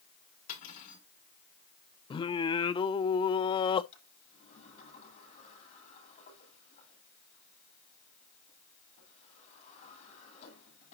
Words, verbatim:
(no speech)